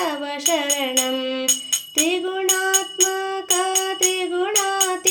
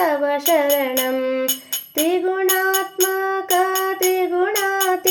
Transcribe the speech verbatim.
तव शरणं त्रिगुणात्मक त्रिगुणाति